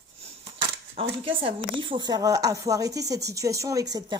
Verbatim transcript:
En tout cas, ça vous dit, il faut faire, ah, faut arrêter cette situation avec cette personne.